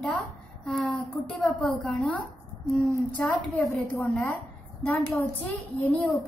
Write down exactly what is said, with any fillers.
కుట్టి పప్పుకాను chart paper ఎత్తుకొండ దాంట్లో వచ్చి ఎనీ